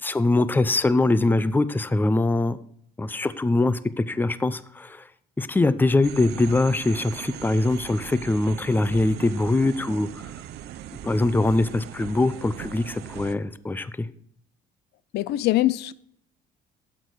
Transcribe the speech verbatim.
Si on nous montrait seulement les images brutes, ce serait vraiment enfin, surtout moins spectaculaire, je pense. Est-ce qu'il y a déjà eu des débats chez les scientifiques, par exemple, sur le fait que montrer la réalité brute ou, par exemple, de rendre l'espace plus beau pour le public, ça pourrait ça pourrait choquer? Bah, écoute, il y a même